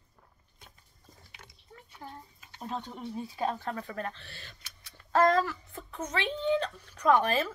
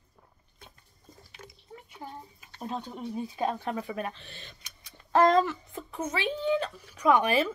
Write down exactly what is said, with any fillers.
Let me try. Oh no, I don't need to get on camera for a minute. Um, for green prime,